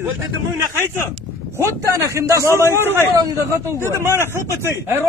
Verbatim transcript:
ولدي دمونا خيطة خد أنا خندق صور ورا دغتو ده ما أنا خلبتي